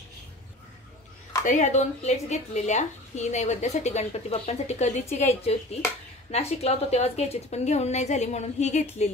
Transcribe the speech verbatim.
तर ह्या दोन प्लेट्स घेतलेल्या, ही नैवेद्यासाठी गणपती बाप्पांसाठी कधीची घ्यायची होती, नाशिकला होतो तेव्हाच घ्यायची होती पण घेऊन नाही झाली म्हणून ही घेतलेली.